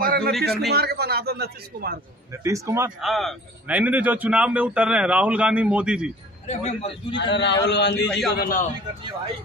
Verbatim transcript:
नीतीश कुमार के बना दो, नीतीश कुमार को। नीतीश कुमार हाँ नहीं नहीं जो चुनाव में उतर रहे हैं, राहुल गांधी मोदी जी। अरे राहुल गांधी जी को बनाओ।